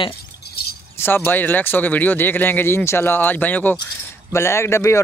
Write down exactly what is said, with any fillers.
सब भाई रिलैक्स होकर वीडियो देख लेंगे जी इंशाल्लाह। आज भाइयों को ब्लैक डब्बी और